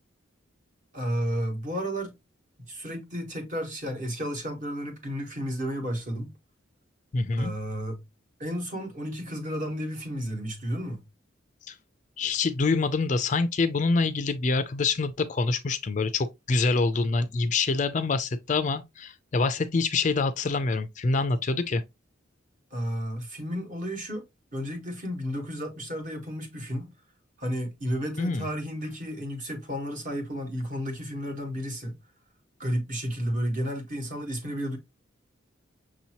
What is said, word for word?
Ee, Bu aralar sürekli tekrar yani eski alışkanlıklara dönüp günlük film izlemeye başladım. Hı hı. Ee, En son on iki Kızgın Adam diye bir film izledim. Hiç duydun mu? Hiç duymadım da sanki bununla ilgili bir arkadaşımla da konuşmuştum. Böyle çok güzel olduğundan, iyi bir şeylerden bahsetti ama ya bahsettiği hiçbir şey de hatırlamıyorum. Filmde anlatıyordu ki. Ee, filmin olayı şu. Öncelikle film bin dokuz yüz altmışlarda yapılmış bir film. Hani IMDb Hmm. tarihindeki en yüksek puanlara sahip olan ilk ondaki filmlerden birisi. Garip bir şekilde böyle genellikle insanlar ismini bile